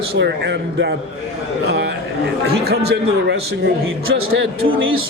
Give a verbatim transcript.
wrestler, and uh, uh, he comes into the wrestling room. He just had two knee